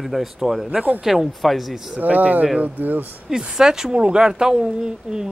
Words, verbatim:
da história. Não é qualquer um que faz isso, você tá entendendo? Ai, meu Deus. Em sétimo lugar tá um, um